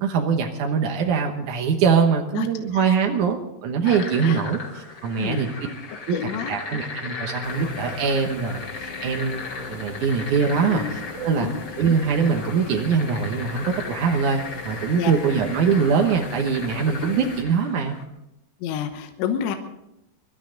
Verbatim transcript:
Nó không có giặt xong nó để ra đầy hết trơn mà, cái Ôi nó hôi cha! hám nữa, mình cảm thấy chịu hông nổi. Còn mẹ thì khi mà cứ phàn Đó. nàn với mẹ ăn rồi sao hông giúp đỡ em, rồi em rồi này kia, này kia đó. Nên là, kiểu như, hai đứa mình cũng nói chuyện với nhau rồi nhưng mà hông có kết quả bạn ơi, mà cũng chưa Yeah. bao giờ nói với người lớn nha, tại vì mẹ mình cũng biết chuyện đó mà. Yeah, đúng ra